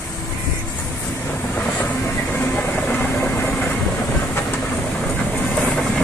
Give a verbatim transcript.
(no speech)